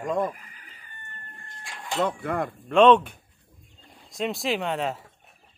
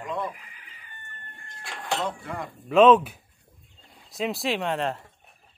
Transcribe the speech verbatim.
Vlog. Vlogger. Vlog. Sim sim هذا.